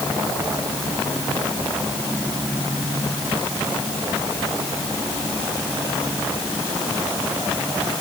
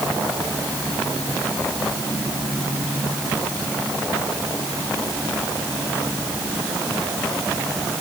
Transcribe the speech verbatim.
(no speech)